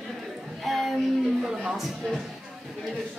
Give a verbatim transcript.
Um,